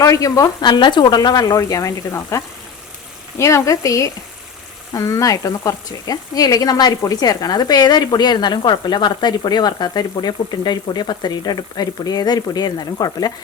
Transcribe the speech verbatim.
ഒഴിക്കുമ്പോൾ നല്ല ചൂടുള്ള വെള്ളം ഒഴിക്കാൻ വേണ്ടിയിട്ട് നോക്കാം. ഇനി നമുക്ക് തീ നന്നായിട്ടൊന്ന് കുറച്ച് വയ്ക്കാം. ഇനി ഇതിലേക്ക് നമ്മൾ അരിപ്പൊടി ചേർക്കണം. അതിപ്പോൾ ഏത് അരിപ്പൊടി ആയിരുന്നാലും കുഴപ്പമില്ല. വറുത്ത അരിപ്പൊടിയോ വറുക്കാത്ത അരിപ്പൊടിയോ പുട്ടിൻ്റെ അരിപ്പൊടിയോ പത്തരിയുടെ അരിപ്പൊടി ഏത് അരിപ്പൊടി ആയിരുന്നാലും കുഴപ്പമില്ല.